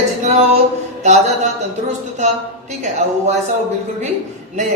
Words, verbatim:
जितना वो ताजा था, तंदुरुस्त था, ठीक है, अब वैसा वो बिल्कुल भी नहीं